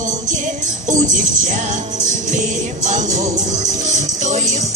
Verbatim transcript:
У дівчат переполох, то їх